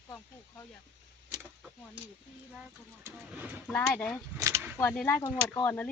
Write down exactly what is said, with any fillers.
กองผูกเขาอยากหัวหนีที่ไล่คนหมดก่อนไล่ได้วันนี้ไล่คนหมดก่อนนะ